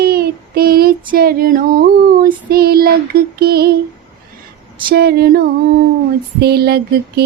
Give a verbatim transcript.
तेरे चरणों से लग के, चरणों से लग के